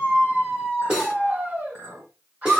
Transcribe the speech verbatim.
(no speech)